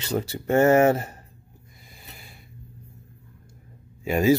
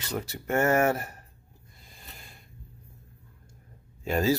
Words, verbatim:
Doesn't look too bad. Yeah, these